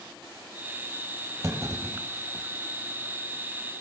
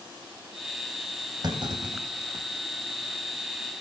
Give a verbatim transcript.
(no speech)